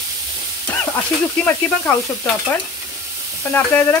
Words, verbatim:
अशी सुकी मटकी पण खाऊ शकतो आपण, पण आपल्याला जरा